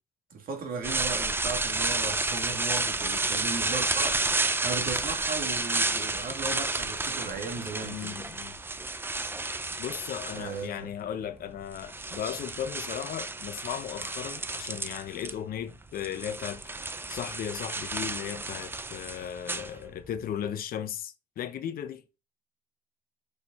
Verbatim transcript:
الفترة الأخيرة بقى اللي بتاعت إن هو خبر واقف وبيتكلموا إزاي صح؟ أنا بسمعها وعارف لو بضحك بفتكر أيام زمان. بص انا يعني هقول لك انا بقى سلطان بصراحه بسمعه مؤخرا عشان يعني لقيت اغنيه آه، اللي هي بتاعت صاحبي يا صاحبي دي اللي هي بتاعت آه، تتر ولاد الشمس اللي هي الجديده دي.